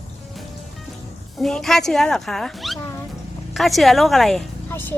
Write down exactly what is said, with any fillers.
นี่ฆ่าเชื้อเหรอคะใช่ฆ่าเชื้อโรคอะไรฆ่าเชื้อ